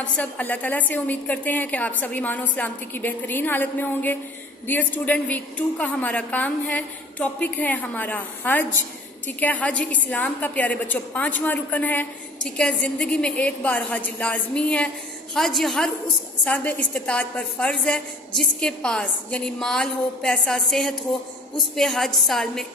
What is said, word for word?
आप सब अल्लाह ताला से उम्मीद करते हैं कि आप सब ईमान और सलामती की बेहतरीन हालत में होंगे। डियर स्टूडेंट, वीक टू का हमारा काम है, टॉपिक है हमारा हज। ठीक है, हज इस्लाम का प्यारे बच्चों पांचवा रुकन है। ठीक है, जिंदगी में एक बार हज लाजमी है। हज हर उस साहिब इस्तिताअत पर फर्ज है जिसके पास यानी माल हो, पैसा, सेहत हो, उस पे हज साल में